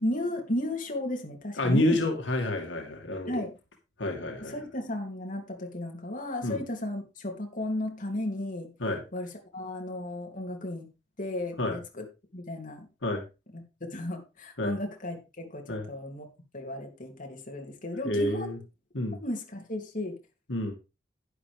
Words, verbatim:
入入賞ですね、確かあ、に。入賞、はいはいはいはい、なるほど。はい。はいはいはい。反田さんがなった時なんかは、反うん。田さん、ショパコンのために、はい。ワルシャワの音楽院行って、これは作ってみたいな、い。はい。なんかちょっとはい。音楽界って結構ちょっとはい。もっと言われていたりするんですけど、でも基本えー、うん。難しいし、うん。